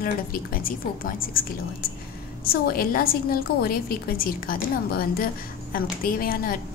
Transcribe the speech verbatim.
சிக்னலோட frequency four point six kilo hertz. So எல்லா சிக்னலுக்கும் ஒரே frequency இருக்காது. நம்ம வந்து நமக்கு தேவையான